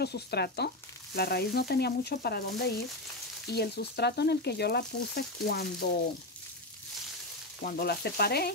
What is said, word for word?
sustrato. La raíz no tenía mucho para dónde ir. Y el sustrato en el que yo la puse cuando, cuando la separé,